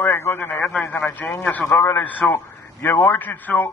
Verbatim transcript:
Ove godine jedno iznenađenje su doveli su djevojčicu